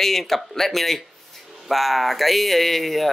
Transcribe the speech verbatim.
cái cặp led mini và cái